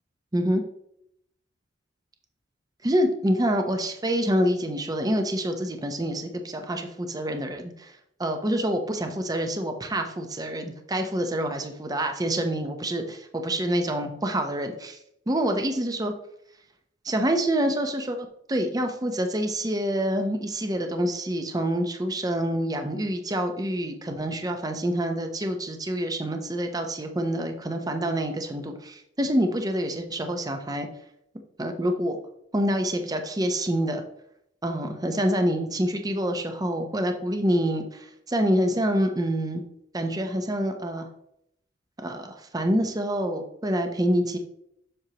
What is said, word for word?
嗯哼。可是你看啊，我非常理解你说的，因为其实我自己本身也是一个比较怕去负责任的人。呃，不是说我不想负责任，是我怕负责任，该负的责任我还是负的啊，先声明，我不是我不是那种不好的人。不过我的意思是说，小孩虽然说是说对，要负责这一些一系列的东西，从出生、养育、教育，可能需要烦心他的就职、就业什么之类，到结婚的，可能烦到那一个程度。但是你不觉得有些时候小孩，呃，如果碰到一些比较贴心的，嗯，很像在你情绪低落的时候会来鼓励你，在你很像嗯，感觉很像呃呃烦的时候会来陪你一起